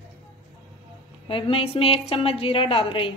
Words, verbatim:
अब मैं इसमें एक चम्मच जीरा डाल रही हूँ।